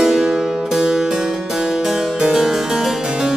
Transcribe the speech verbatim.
(no speech)